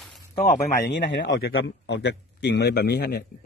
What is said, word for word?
ต้องออกไปใหม่อย่างนี้นะเห็นไหมออกจากออกจากกิ่งเลยแบบนี้ฮะเนี่ย